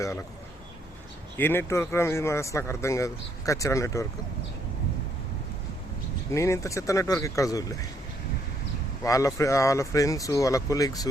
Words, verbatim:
వాళ్ళకు ఏ నెట్వర్క్ రా ఇది అసలు నాకు అర్థం కాదు. కచ్చరా నెట్వర్క్. నేను ఇంత చెత్త నెట్వర్క్ ఎక్కడ చూడలే. వాళ్ళ వాళ్ళ ఫ్రెండ్స్ వాళ్ళ కొలీగ్స్